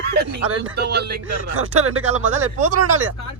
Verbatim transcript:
రెండు కాలం మొదలు పోతూ ఉండాలి.